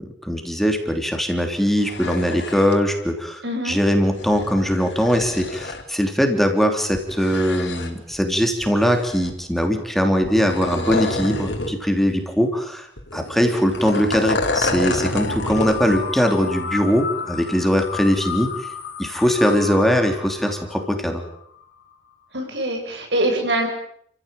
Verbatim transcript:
Comme je disais, je peux aller chercher ma fille, je peux l'emmener à l'école, je peux Mmh mh. gérer mon temps comme je l'entends et c'est c'est le fait d'avoir cette, hem, cette gestion-là qui qui m'a, oui, clairement aidé à avoir un bon équilibre vie privée, vie pro. Après, il faut le temps de le cadrer. C'est c'est comme tout, comme on n'a pas le cadre du bureau avec les horaires prédéfinis, il faut se faire des horaires, il faut se faire son propre cadre. OK et et final